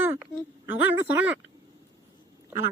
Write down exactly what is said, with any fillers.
அதுதான் ரொம்ப சிரமம்.